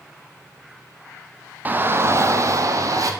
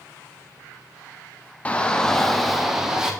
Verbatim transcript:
(no speech)